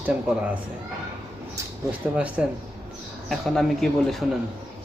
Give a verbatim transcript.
System করা আছে, বুঝতে পারছেন? এখন আমি কি বলি শুনুন।